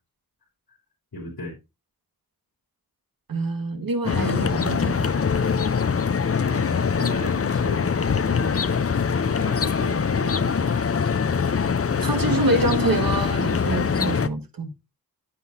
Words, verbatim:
对不对？呃，另外还有一个他接受了一张腿了，就是没有什么不痛。